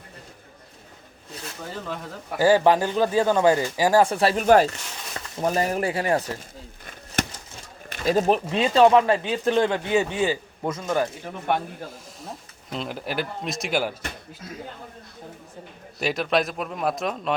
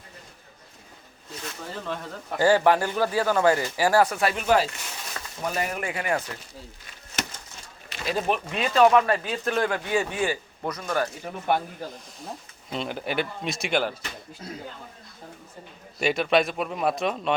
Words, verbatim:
এ বান্ডেলগুলো দিয়ে দাও না বাইরে, এখানে আছে সাইফুল ভাই, তোমার লেহেঙ্গাগুলো এখানে আছে। এটা বিয়েতে অভাব নাই, বিয়েতে লইবে, বিয়ে বিয়ে বসুন্ধরা। এটা হলো বাঙ্গি কালার না? হুম, এটা এটা মিষ্টি কালার। তো এটার প্রাইসে পড়বে মাত্র নয়